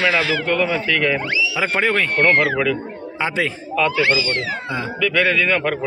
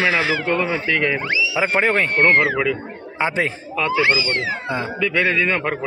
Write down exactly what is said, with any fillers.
मैं ना दुखते तो मैं ठीक है फर्क पड़े कहीं थोड़ा फर्क पड़े आते आते फर्क पड़े हाँ फिर फर्क